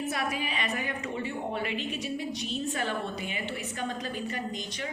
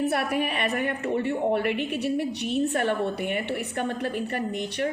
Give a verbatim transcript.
आते हैं as I have told you already कि जिनमें जीन्स अलग होते हैं तो इसका मतलब इनका नेचर